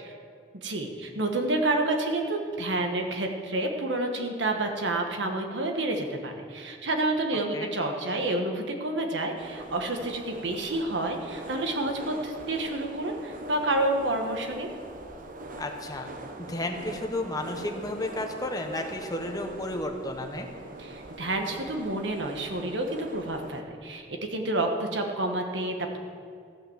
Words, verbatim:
জি, নতুনদের কারো কাছে কিন্তু ধ্যানের ক্ষেত্রে পুরনো চিন্তা বা চাপ সাময়িকভাবে বেড়ে যেতে পারে। সাধারণত ওকে। নিয়মিত চর্চায় এই অনুভূতি কমে যায়। অস্বস্তি যদি বেশি হয়, তাহলে সহজ পদ্ধতি দিয়ে শুরু করুন বা কারোর পরামর্শ নিন। আচ্ছা, ধ্যান কি শুধু মানসিকভাবে কাজ করে নাকি শরীরেও পরিবর্তন আনে? ধ্যান শুধু মনে নয়, শরীরেও কিন্তু প্রভাব ফেলে। এটি কিন্তু রক্তচাপ কমাতে, তারপর